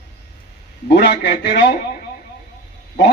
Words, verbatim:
बुरा कहते रहो,